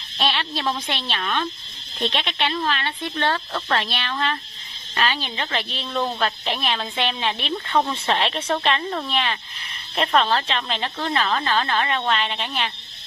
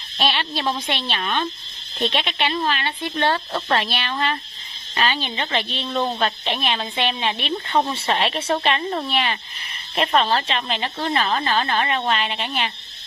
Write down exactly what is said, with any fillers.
Em ấp như bông sen nhỏ thì các cái cánh hoa nó xếp lớp úp vào nhau ha. Đó, nhìn rất là duyên luôn. Và cả nhà mình xem nè, đếm không xuể cái số cánh luôn nha. Cái phần ở trong này nó cứ nở nở nở ra ngoài nè cả nhà.